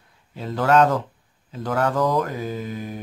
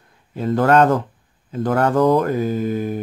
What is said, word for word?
El dorado. El dorado... Eh,